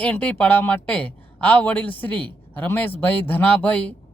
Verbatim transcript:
entry પાડવા માટે આ વડીલ શ્રી રમેશભાઈ ધનાભાઈ